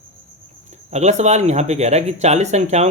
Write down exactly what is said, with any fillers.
अगला सवाल यहाँ पे कह रहा है कि चालीस संख्याओं